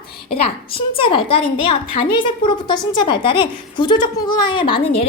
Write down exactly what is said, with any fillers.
얘들아, 신체 발달인데요. 단일 세포로부터 신체 발달은 구조적 궁금함이 많은 예를